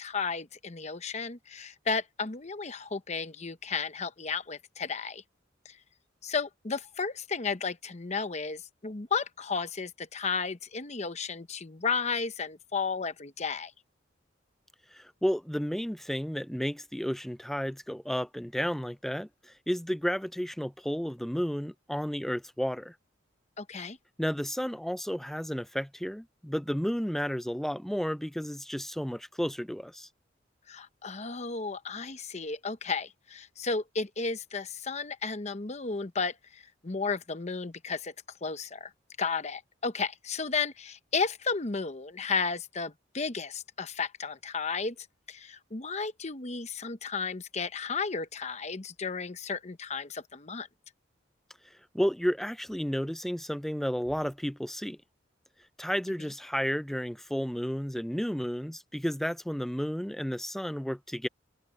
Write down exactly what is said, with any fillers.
tides in the ocean that I'm really hoping you can help me out with today. So, the first thing I'd like to know is what causes the tides in the ocean to rise and fall every day? Well, the main thing that makes the ocean tides go up and down like that is the gravitational pull of the moon on the Earth's water. Okay. Now, the sun also has an effect here, but the moon matters a lot more because it's just so much closer to us. Oh, I see. Okay. So it is the sun and the moon, but more of the moon because it's closer. Got it. Okay. So then, if the moon has the biggest effect on tides, why do we sometimes get higher tides during certain times of the month? Well, you're actually noticing something that a lot of people see. Tides are Mhm. just higher during full moons and new moons because that's when the moon and the sun work together.